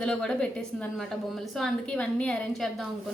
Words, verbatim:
అందులో కూడా పెట్టేసింది అనమాట బొమ్మలు. సో అందుకే ఇవన్నీ అరేంజ్ చేద్దాం అనుకున్నాను.